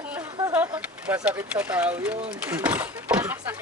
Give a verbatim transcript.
Masakit sa tao yun.